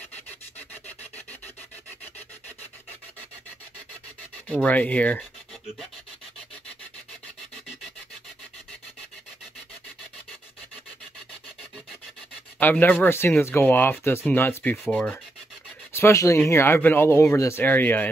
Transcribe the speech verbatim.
Right here. I've never seen this go off this nuts before. Especially in here. I've been all over this area.